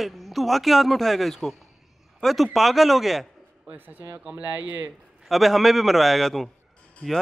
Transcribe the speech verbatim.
तू वाकई हाथ में उठाएगा इसको? अरे तू पागल हो गया है? सच में कमला है ये। अबे हमें भी मरवाएगा तू?